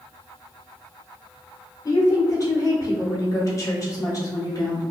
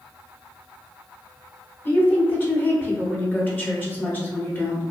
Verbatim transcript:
Do you think that you hate people when you go to church as much as when you don't?